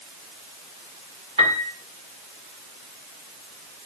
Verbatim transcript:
(no speech)